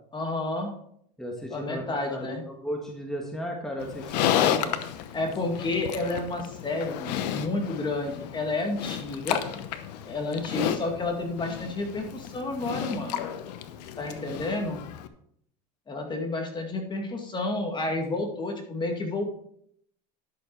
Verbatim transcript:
Aham, E assistir pela pela metade, metade. né? Não vou te dizer assim, ah, cara, assisti ela. É porque ela é uma série muito grande. Ela é antiga. Ela é antiga, só que ela teve bastante repercussão agora, mano. Tá entendendo? Ela teve bastante repercussão. Aí voltou, tipo, meio que voltou.